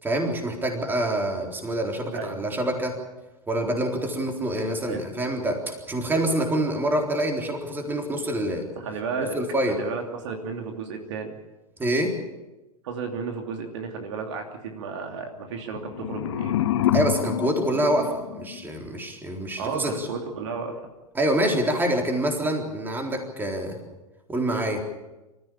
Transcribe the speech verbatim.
فاهم؟ مش محتاج بقى اسمه إيه ده، لا شبكة ع لا شبكة ولا البدلة ممكن تفصل منه في ن يعني مثلًا فاهم أنت مش متخيّل مثلًا أكون مرّة واحدة ألاقي إن الشبكة فصلت منه في نُص ال بس خلّي في نُص بالك، خلّي الfile. بالك فصلت منه في الجزء التاني. إيه؟ فصلت منه في الجزء التاني خلّي بالك وقعد كتير ما ما فيش شبكة بتخرج كتير. أيوه بس كان قوته كلّها واقفة مش مش مش آه كانت فصلت قوته كلّها واقفة. أيوه ماشي ده حاجة، لكن مثلًا إن عندك قُل معايا